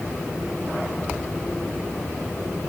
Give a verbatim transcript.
(no speech)